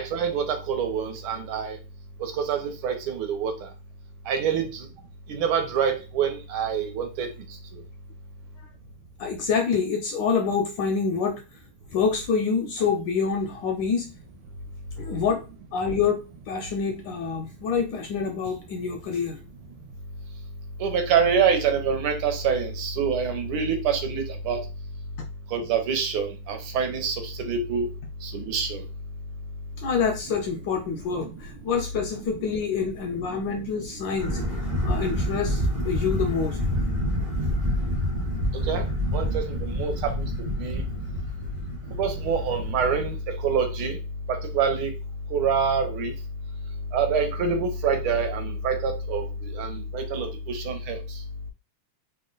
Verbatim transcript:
I tried watercolor once and I was constantly frightened with the water. I nearly, dr- it never dried when I wanted it to. Uh, Exactly, it's all about finding what works for you. So, beyond hobbies, what are your passionate? Uh, what are you passionate about in your career? Oh, my career is an environmental science, so I am really passionate about conservation and finding sustainable solution. Ah, that's such important work. What specifically in environmental science uh, interests you the most? Okay, what interests me the most happens to be focus more on marine ecology, particularly coral reef. Uh, they're incredible fragile and vital of the and vital of the ocean health.